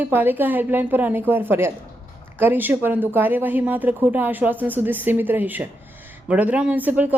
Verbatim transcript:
પાલિકા હેલ્પલાઇન પર અનેકવાર ફરિયાદ કરી છે, પરંતુ કાર્યવાહી માત્ર ખોટા આશ્વાસન સુધી સીમિત રહી છે. વડોદરા મ્યુનિસિપલ